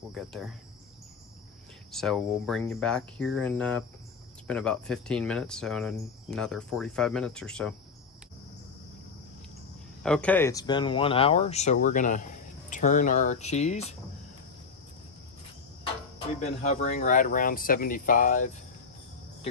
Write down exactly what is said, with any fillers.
we'll get there. So we'll bring you back here in, uh, it's been about fifteen minutes, so in another forty-five minutes or so. Okay, it's been one hour, so we're gonna turn our cheese. We've been hovering right around seventy-five